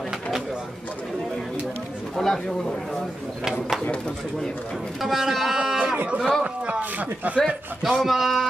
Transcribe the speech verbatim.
Hola. Toma. Toma.